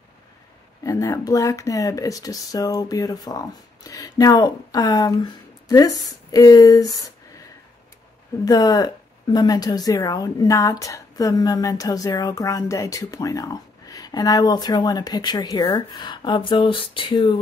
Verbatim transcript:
And that black nib is just so beautiful. Now, um, this is the Memento Zero, not the Memento Zero Grande two point oh. And I will throw in a picture here of those two